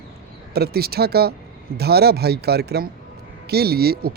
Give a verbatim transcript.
प्रतिष्ठा का धारावाहिक कार्यक्रम के लिए